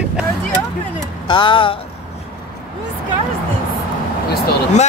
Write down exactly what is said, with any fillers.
How do you open it? Uh, Whose car is this? We stole it.